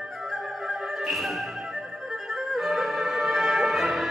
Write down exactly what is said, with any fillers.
(no speech)